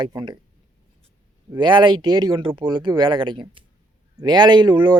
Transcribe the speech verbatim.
வாய்ப்புண்டு. வேலை தேடி கொண்டிருப்பவர்களுக்கு வேலை கிடைக்கும். வேலையில் உள்ளவர்கள்